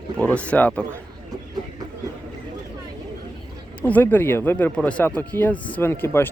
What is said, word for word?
поросяток. Вибір є, вибір поросяток є, свинки, бачите,